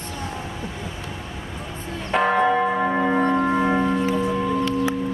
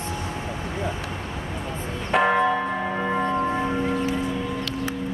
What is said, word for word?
(no speech)